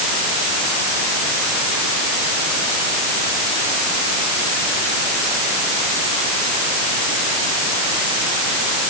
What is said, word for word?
(no speech)